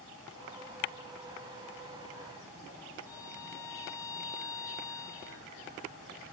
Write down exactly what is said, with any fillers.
(no speech)